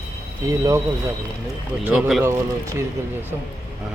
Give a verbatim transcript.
ఈ లోకల్ చేపలు అండి, లోకల్ చీరికలు చేస్తాం.